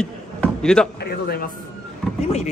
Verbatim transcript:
入れた。ありがとうございます。今入れ